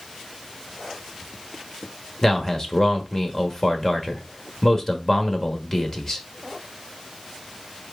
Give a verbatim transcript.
Thou hast wronged me, O far darter, most abominable of deities.